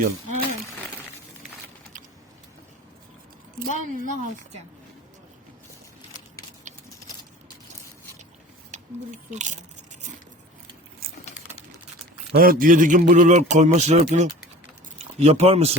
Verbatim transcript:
Ben bunu hastem. Hayat yediğin bloğlar koyma şeratını yapar mısın?